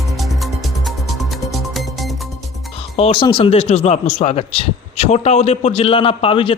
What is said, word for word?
ઓરસંગ સંદેશ ન્યૂઝમાં આપનું સ્વાગત છે. છોટાઉદેપુર જિલ્લાના પાવી